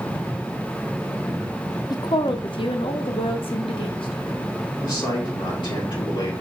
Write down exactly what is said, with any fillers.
He quarrelled with you and all the world seemed against you. The sight of my ten to